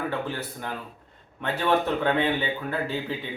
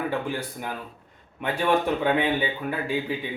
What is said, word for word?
డబ్బులు ఇస్తున్నాను, మధ్యవర్తుల ప్రమేయం లేకుండా డీపీటీ